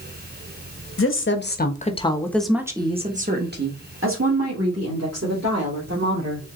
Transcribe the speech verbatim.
This Zeb Stump could tell with as much ease and certainty as one might read the index of a dial or thermometer.